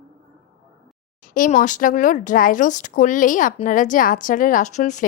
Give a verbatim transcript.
এই মশলাগুলো dry roast করলেই আপনারা যে আচারের আসল